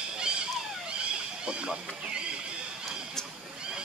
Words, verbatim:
กดก่อน